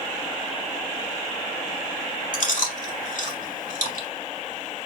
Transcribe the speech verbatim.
(no speech)